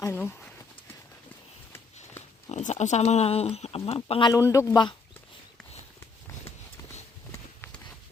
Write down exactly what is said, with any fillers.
ano, sama ng pangalundog ba?